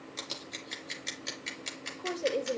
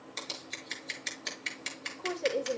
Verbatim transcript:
Of course it isn't